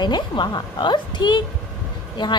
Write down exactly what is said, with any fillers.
ने वहाँ, और ठीक यहाँ